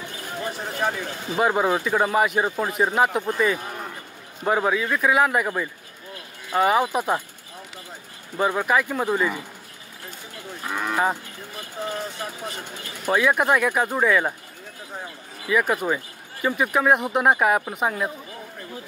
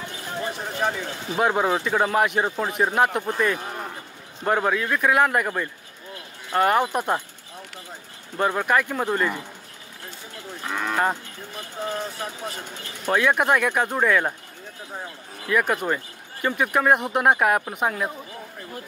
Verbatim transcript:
बरं बरं तिकडं माळशिर कोंडशिर नातपुते बरं बरं विक्रीला आणलाय का बैल आवताचा बरं बरं काय किंमत होईल याची हां एकच आहे का जुड्या याला एकच होय किमतीत कमी जास्त होतं ना काय आपण सांगण्यात